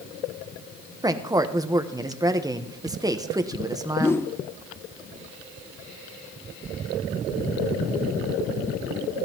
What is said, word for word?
Frank Court was working at his bread again, his face twitching with a smile.